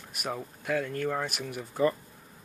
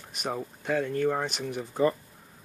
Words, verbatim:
So they're the new items I've got.